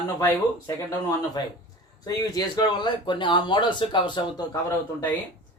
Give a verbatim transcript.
One five second term one five so ఇవి చేసుకోవడం వల్ల కొన్ని ఆ మోడల్స్ కవర్స్ అవుతూ కవర్ అవుతుంటాయి.